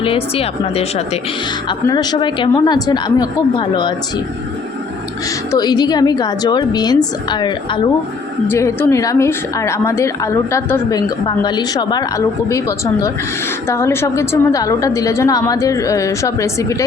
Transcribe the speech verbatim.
চলে এসেছি আপনাদের সাথে। আপনারা সবাই কেমন আছেন? আমিও খুব ভালো আছি। তো এইদিকে আমি গাজর, বিনস আর আলু, যেহেতু নিরামিষ আর আমাদের আলুটা তো বাঙালি সবার আলু খুবই পছন্দ, তাহলে সব কিছুর মধ্যে আলুটা দিলে যেন আমাদের সব রেসিপিটাই